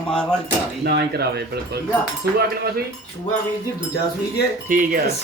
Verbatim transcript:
ਮਾਰਵਾ ਚਾਲੀ ਨਾ ਹੀ ਕਰਾਵੇ ਬਿਲਕੁਲ। ਸੂਆ ਕਿੰਨਾ ਸੂਈ? ਸੂਆ ਵੀਰ ਜੀ ਦੂਜਾ ਸੂਈ ਜੇ। ਠੀਕ ਹੈ।